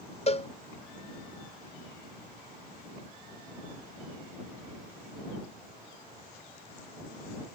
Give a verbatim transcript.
(no speech)